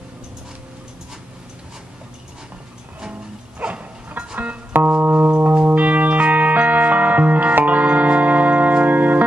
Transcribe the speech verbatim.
(no speech)